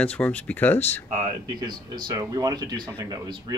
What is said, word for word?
transforms because? Uh, because so we wanted to do something that was really